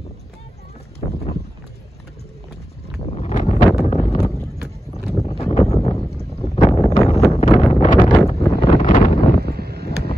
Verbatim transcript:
(no speech)